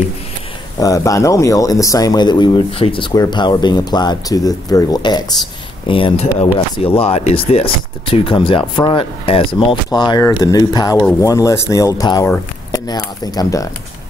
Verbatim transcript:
uh, binomial in the same way that we would treat the square power being applied to the variable x. And uh, what I see a lot is this. The two comes out front as a multiplier, the new power, one less than the old power, and now I think I'm done.